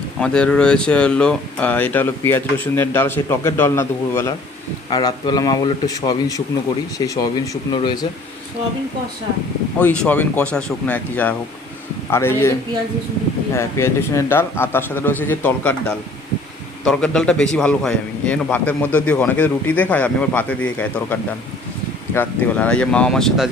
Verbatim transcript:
আমাদের রয়েছে হলো এটা হলো পেঁয়াজ রসুনের ডাল, সেই টকের ডাল না দুপুরবেলা। আর রাত্রিবেলা মা বলে একটু সয়াবিন শুকনো করি, সেই সয়াবিন শুকনো রয়েছে, সয়াবিন কষা, ওই সয়াবিন কষা শুকনো একই যা হোক। আর এই যে হ্যাঁ পেঁয়াজ রসুনের ডাল, আর তার সাথে রয়েছে যে তরকার ডাল। তরকার ডালটা বেশি ভালো খাই আমি, এই জন্য ভাতের মধ্যে দিয়ে, অনেকে রুটি দিয়ে খায়, আমি আবার ভাতে দিয়ে খাই তরকার ডাল রাত্রিবেলা। আর এই যে মা আমার সাথে